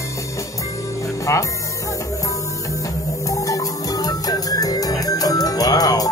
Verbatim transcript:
Pop? Wow.